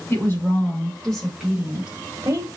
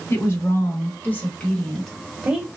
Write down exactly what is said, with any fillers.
It was wrong, disobedient, faithless.